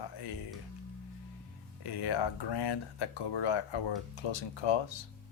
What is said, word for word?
a, a, a grant that covered our, our closing costs.